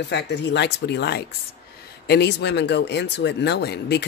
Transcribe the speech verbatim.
The fact that he likes what he likes. And these women go into it knowing, because